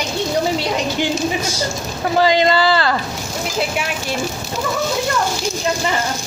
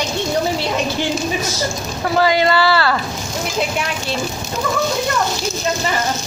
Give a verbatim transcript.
กินก็ไม่มีใครกินทำไมล่ะไม่มีใครกล้ากินก็ไม่ยอมกินกันนะ